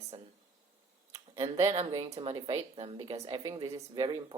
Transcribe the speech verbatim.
lesson. And then I'm going to motivate them because I think this is very important.